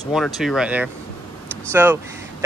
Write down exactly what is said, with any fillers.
one or two right there. So